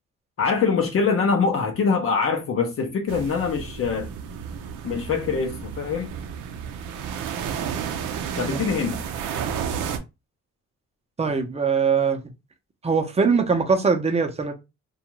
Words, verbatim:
عارف المشكله ان انا م... اكيد هبقى عارفه، بس الفكره ان انا مش مش فاكر اسمه، فاهم؟ طب اديني هنا. طيب آه هو فيلم كان مكسر الدنيا في سنة